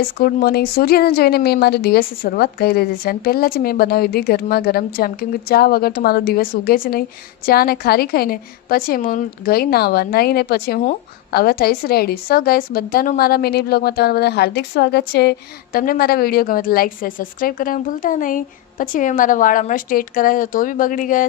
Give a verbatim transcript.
Good morning. સૂર્યને જોઈને મેં મારો દિવસની શરૂઆત કરી દીધી છે અને પહેલાં જ મેં બનાવી દીધી ગરમા ગરમ ચા, કેમ કે ચા વગર તો મારો દિવસ ઉગે જ નહીં. ચા ને ખારી ખાઈને પછી હું ગઈ નાહવા, નાહીને પછી હું હવે થઈશ રેડી. સો ગાઈસ, બધાનું મારા મિની બ્લોગમાં તમારું બધા હાર્દિક સ્વાગત છે. તમને મારા વિડીયો ગમે તો લાઈક શેર સબસ્ક્રાઈબ કરવાનું ભૂલતા નહીં. પછી મેં મારા વાળ હમણાં સ્ટ્રેટ કરાયા તો બી બગડી ગયા